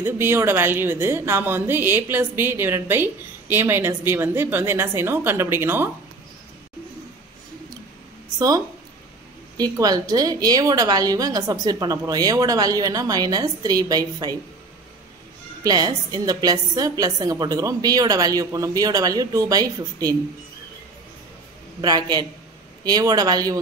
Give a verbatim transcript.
இது b ஓட value இது. நாம வந்து a plus b divided by a minus b வந்து இப்போ வந்து என்ன செய்யணும் கண்டுபிடிக்கணும். So equal to a ஓட வேல்யூவை இங்க சப்ஸ்டிட்யூட் பண்ண போறோம். a ஓட வேல்யூ என்ன minus three by five plus இந்த plus plus இங்க போட்டுக்கிறோம். b ஓட வேல்யூ போடணும். b ஓட value two by fifteen bracket a ஓட வேல்யூ